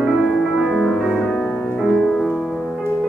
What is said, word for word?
(no speech)